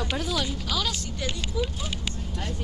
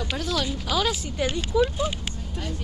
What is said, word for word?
Perdón, ahora sí te disculpo.